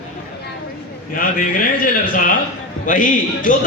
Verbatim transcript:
क्या देख रहे हैं जेलर साहब? वही जो